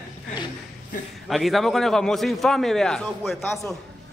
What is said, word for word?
Aquí estamos con el famoso infame, vea. Esos huetazos.